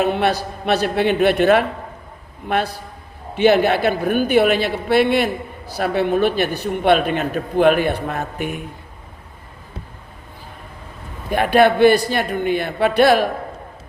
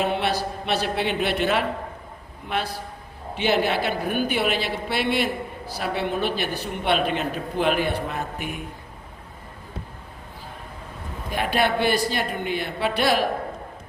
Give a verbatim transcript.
Mas masih pengen dua joran, Mas, dia nggak akan berhenti olehnya kepengen sampai mulutnya disumpal dengan debu alias mati. Nggak ada habisnya dunia. Padahal